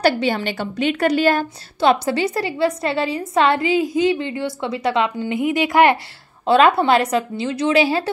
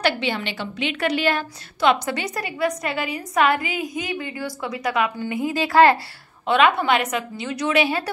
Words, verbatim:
तक भी हमने कंप्लीट कर लिया है। तो आप सभी से रिक्वेस्ट है, अगर इन सारी ही वीडियोस को अभी तक आपने नहीं देखा है और आप हमारे साथ न्यू जुड़े हैं तो